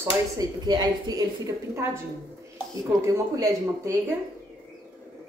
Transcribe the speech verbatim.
Só isso aí, porque aí ele fica pintadinho. E coloquei uma colher de manteiga